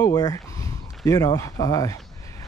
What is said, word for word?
where, you know, uh,